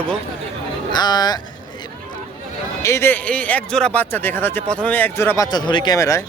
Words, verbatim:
এই যে এই এক জোড়া বাচ্চা দেখা যাচ্ছে, প্রথমে এক জোড়া বাচ্চা ধরি ক্যামেরায়।